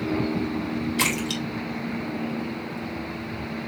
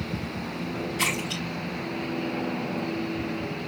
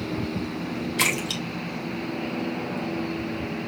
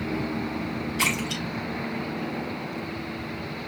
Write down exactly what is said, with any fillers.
(no speech)